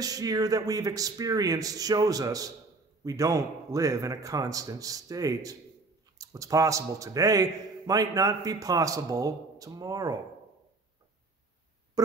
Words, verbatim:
This year that we've experienced shows us we don't live in a constant state. What's possible today might not be possible tomorrow.